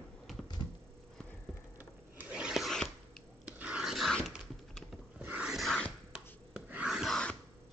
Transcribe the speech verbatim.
(no speech)